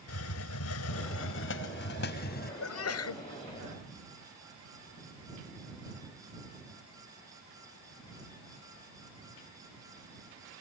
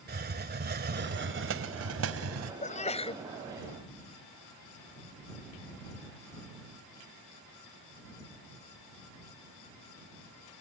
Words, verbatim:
(no speech)